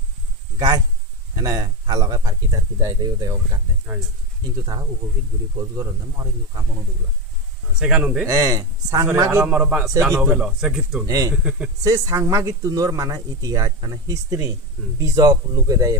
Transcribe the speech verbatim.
গায় এনে হালকে ফারকি তারকি দাই দেও দেও কাটে কিন্তু তারা উপবিদ গুলি ফোজ করন না মরে নিউ কামন দুলা সে গানুন্দে এ সাংমাগি আমার গান হলো সে গীতু এ সে সাংমাগি তুনোর মানে ইতিহাস মানে হিস্ট্রি বিজক লুকে দেয়